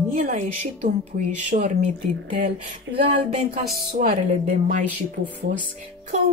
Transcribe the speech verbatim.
El a ieșit un puișor mititel, galben ca soarele de mai și pufos, ca